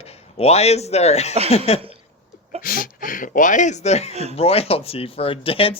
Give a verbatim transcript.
Why is there... Why is there royalty for a dance